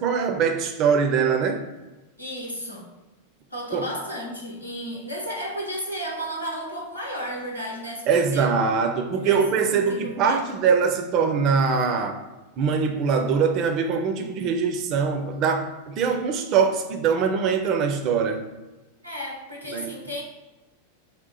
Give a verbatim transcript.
Qual é a backstory dela, né? Faltou Co- bastante. E desse, é, podia ser uma novela um pouco maior, na verdade, no S B T. Exato, porque eu Nesse percebo que quesito parte político. dela se tornar manipuladora tem a ver com algum tipo de rejeição. Dá, tem alguns toques que dão, mas não entram na história, É, porque assim, né? tem